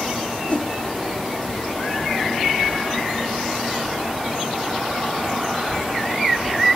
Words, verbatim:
(no speech)